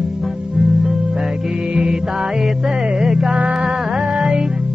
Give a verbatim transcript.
በጌታዬ ስቃይ